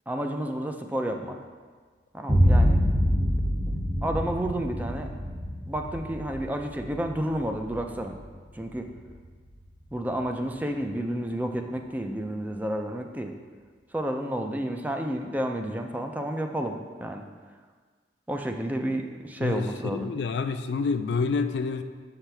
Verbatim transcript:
Amacımız burada spor yapmak. Tamam yani. Adama vurdum bir tane. Baktım ki hani bir acı çekiyor. Ben dururum orada, bir duraksarım. Çünkü burada amacımız şey değil, birbirimizi yok etmek değil, birbirimize zarar vermek değil. Sorarım ne oldu, iyi misin? Ha iyiyim, devam edeceğim falan. Tamam yapalım yani. O şekilde bir şey olması lazım. Bir de abi şimdi böyle televizyon